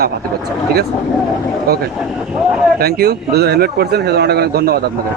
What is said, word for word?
হাতি বাচ্চা, ঠিক আছে। ওকে, থ্যাংক ইউ। দুজন হেলমেট পরছেন সেজন্য অনেক অনেক ধন্যবাদ আপনাদের।